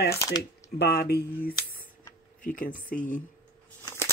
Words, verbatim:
plastic bobbies, if you can see.